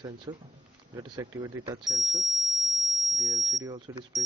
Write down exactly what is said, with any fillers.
sensor. Let us activate the touch sensor. The L C D also displays